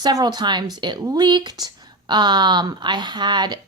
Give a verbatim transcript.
several times it leaked. Um, I had